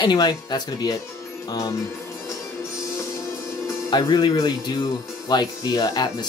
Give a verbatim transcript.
Anyway, that's gonna be it. Um, I really, really do like the uh, atmosphere.